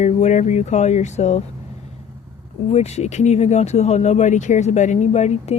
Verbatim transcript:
or whatever you call yourself, which can even go into the whole nobody cares about anybody thing.